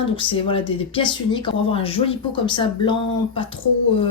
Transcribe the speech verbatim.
Donc c'est voilà, des, des pièces uniques. On va avoir un joli pot comme ça, blanc, pas trop, euh,